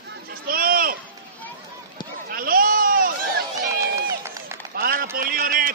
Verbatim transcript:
Σωστό! Καλό! Πάρα πολύ ωραία.